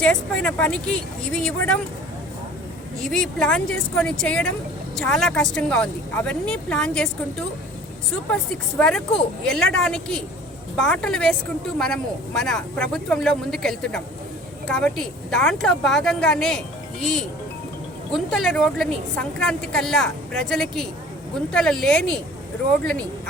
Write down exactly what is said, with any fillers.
చేసిపోయిన పనికి ఇవి ఇవ్వడం, ఇవి ప్లాన్ చేసుకొని చేయడం చాలా కష్టంగా ఉంది. అవన్నీ ప్లాన్ చేసుకుంటూ సూపర్ సిక్స్ వరకు వెళ్ళడానికి బాటలు వేసుకుంటూ మనము మన ప్రభుత్వంలో ముందుకెళ్తున్నాం. కాబట్టి దాంట్లో భాగంగానే ఈ గుంతల రోడ్లని సంక్రాంతి కల్లా ప్రజలకి గుంతలు లేని రోడ్లని